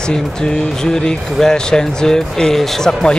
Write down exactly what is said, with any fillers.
szintű zsűrik, versenyzők és szakmai